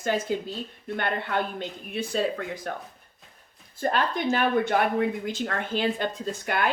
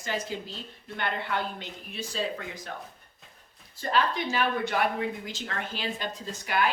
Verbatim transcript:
as can be, no matter how you make it. You just set it for yourself. So after now we're jogging, we're going to be reaching our hands up to the sky.